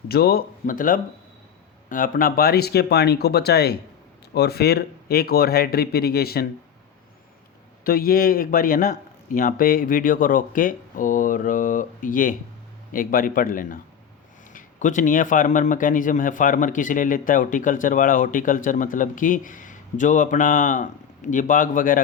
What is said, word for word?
जो मतलब अपना बारिश के पानी को बचाए। और फिर एक और है ड्रिप इरिगेशन। तो ये एक बारी है ना, यहाँ पे वीडियो को रोक के और ये एक बारी पढ़ लेना। कुछ नहीं है, फार्मर मैकेनिज्म है। फार्मर किस लिए लेता है? हॉर्टिकल्चर वाला। हॉर्टिकल्चर मतलब कि जो अपना ये बाग वगैरह